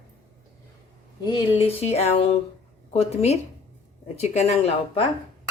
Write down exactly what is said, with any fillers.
ही इल्लीशी हांव कोथमीर चिकनाक लावपाक